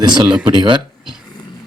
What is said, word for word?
சொல்லக்கூடியவர்.